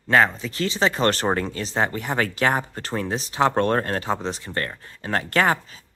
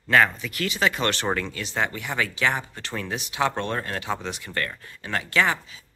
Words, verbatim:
Now, the key to that color sorting is that we have a gap between this top roller and the top of this conveyor. And that gap